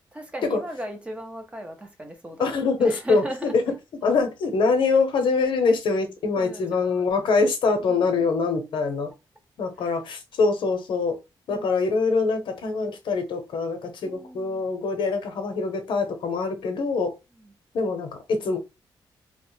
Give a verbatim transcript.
確かに今が一番若いは確かにそうだ、ね、何を始めるにしても今一番若いスタートになるよなみたいな。だからそうそうそうだからいろいろなんか台湾来たりとかなんか中国語でなんか幅広げたいとかもあるけど、でもなんかいつも